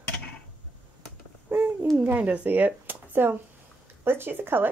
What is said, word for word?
Eh, you can kind of see it. So let's choose a color.